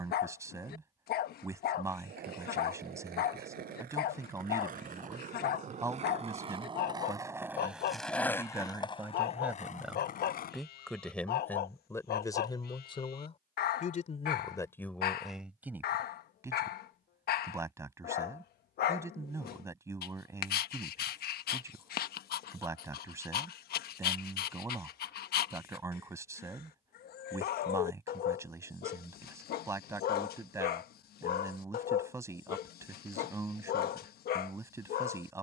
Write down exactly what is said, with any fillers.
Arnquist said, with my congratulations in necklace. I don't think I'll need it anymore. I'll miss him, but I think it'll be better if I don't have him now. Be good to him and let me visit him once in a while. You didn't know that you were a guinea pig, did you? The Black Doctor said. You didn't know that you were a guinea pig, did you? The Black Doctor said. Then go along, Doctor Arnquist said, with my congratulations and gifts. Black Doctor lifted down, and then lifted Fuzzy up to his own shoulder, and lifted Fuzzy up